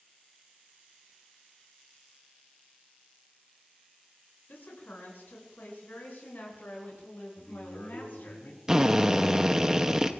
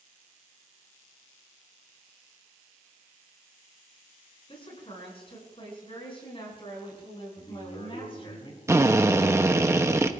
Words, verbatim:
This occurrence took place very soon after I went to live with my old master.